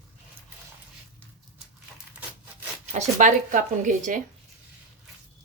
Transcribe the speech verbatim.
असे बारीक कापून घ्यायचे.